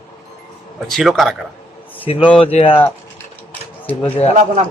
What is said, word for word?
ছিল কারা কারা? ছিল যে ছিল যে